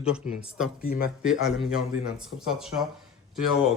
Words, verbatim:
dörd min start qiymətli, əlimin yanında ilə çıxıb satışa. Dialog